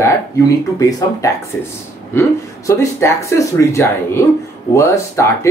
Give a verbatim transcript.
that you need to pay some taxes. Hmm? So this taxes regime was started